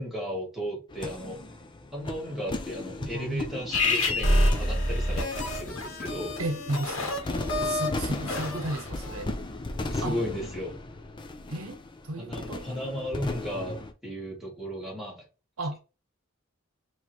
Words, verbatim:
運河を通って、あの、半島運河ってあのエレベーター式で船が上がったり下がったりするんですけど、え、なんすかす、す、すごくないですか、それ。すごいんですよ。えどういうパナマ、ことパナマ運河っていうところが、まあ、あ、